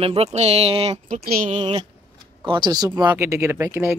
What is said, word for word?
I'm in Brooklyn, Brooklyn. Going to the supermarket to get a bacon egg